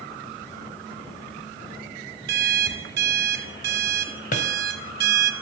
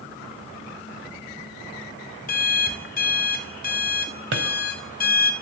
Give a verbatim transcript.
(no speech)